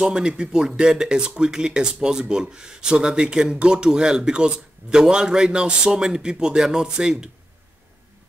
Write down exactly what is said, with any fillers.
so many people dead as quickly as possible so that they can go to hell, because the world right now, so many people, they are not saved.